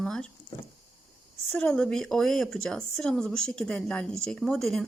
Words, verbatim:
Sıralı bir oya yapacağız. Sıramız bu şekilde ilerleyecek. Modelin